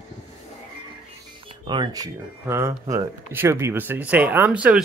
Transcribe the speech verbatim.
Aren't you? Huh? Look, show people. Say, say I'm so